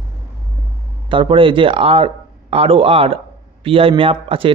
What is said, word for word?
তারপরে যে আর আরও আর পিআই ম্যাপ আছে